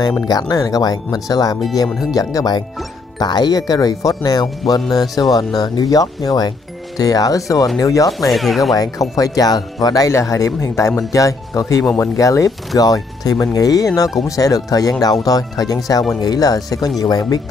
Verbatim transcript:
Đây mình rảnh này nè các bạn, mình sẽ làm video mình hướng dẫn các bạn tải cái Reforge Now bên server New York nha các bạn. Thì ở server New York này thì các bạn không phải chờ, và đây là thời điểm hiện tại mình chơi. Còn khi mà mình ra clip rồi thì mình nghĩ nó cũng sẽ được thời gian đầu thôi, thời gian sau mình nghĩ là sẽ có nhiều bạn biết